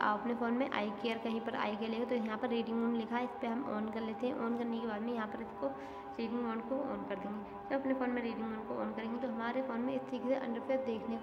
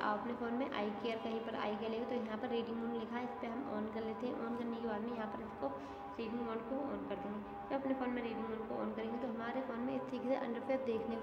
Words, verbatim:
अपने फ़ोन में आई केयर कहीं पर आई केयर लेगा तो यहाँ पर रीडिंग मोड लिखा है, इस पर हम ऑन कर लेते हैं। ऑन करने के बाद में यहाँ पर इसको रीडिंग मोड को ऑन कर देंगे। तो अपने फ़ोन में रीडिंग मोड को ऑन करेंगे तो हमारे फ़ोन में इस तरीके से इंटरफेस देखने